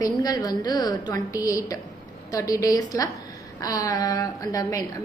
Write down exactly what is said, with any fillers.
பெண்கள் வந்து twenty eight thirty டேஸில் அந்த